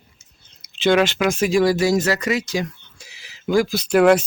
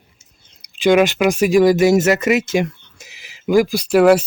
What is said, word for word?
Вчора ж просиділи день закриті, випустилась